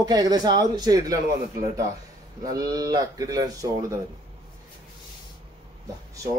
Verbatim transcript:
Okay, ഏകദേശം ആ ഒരു ഷെയ്ഡിലാണ് വന്നിട്ടുള്ളത് കേട്ടാ. നല്ല അക്കിടിലാണ് ഷോൾ ഇതാ വരും. ഷോൾ